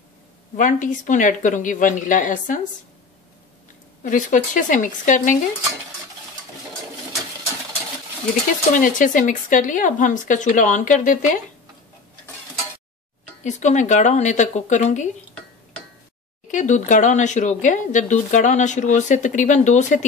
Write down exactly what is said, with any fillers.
One teaspoon add करूंगी vanilla essence और इसको अच्छे से मिक्स कर लेंगे। ये देखिए इसको मैंने अच्छे से मिक्स कर लिया। अब हम इसका चूल्हा ऑन कर देते हैं। इसको मैं गाढ़ा होने तक कुक करूंगी। ठीक है, दूध गाढ़ा होना शुरू हो गया। जब दूध गाढ़ा होना शुरू हो से तकरीबन दो से तीन